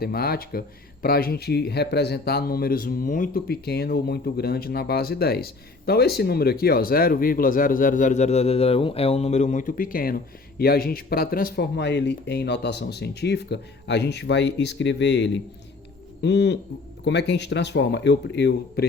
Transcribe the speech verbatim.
matemática para a gente representar números muito pequenos ou muito grandes na base dez. Então, esse número aqui, zero vírgula zero zero zero zero zero zero um, é um número muito pequeno. E a gente, para transformar ele em notação científica, a gente vai escrever ele. Um, como é que a gente transforma? Eu, eu